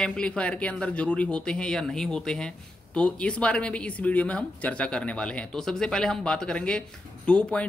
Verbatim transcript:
Amplifier के अंदर जरूरी होते हैं या नहीं होते हैं, तो इस बारे में भी इस वीडियो में हम चर्चा करने वाले हैं। तो सबसे पहले हम बात करेंगे टू पॉइंट